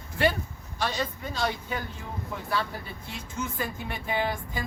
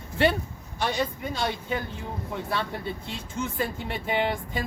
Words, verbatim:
When I, when I tell you, for example, the teeth two centimeters, ten